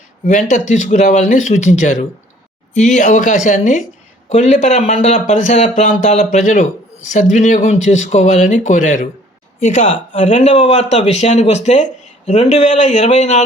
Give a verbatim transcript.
వెంట తీసుకురావాలని సూచించారు. ఈ అవకాశాన్ని కొల్లిపర మండల పరిసర ప్రాంతాల ప్రజలు సద్వినియోగం చేసుకోవాలని కోరారు. ఇక రెండవ వార్త విషయానికి వస్తే రెండు వేల ఇరవై నాలుగు